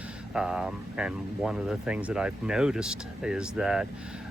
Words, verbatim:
Um, and one of the things that I've noticed is that